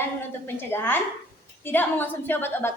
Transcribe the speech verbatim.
Menutup pencegahan tidak mengonsumsi obat-obatan